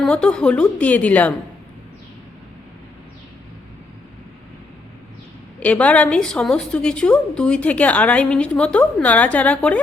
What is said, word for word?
মতো হলুদ দিয়ে দিলাম। এবার আমি সমস্ত কিছু দুই থেকে আড়াই মিনিট মতো নাড়াচাড়া করে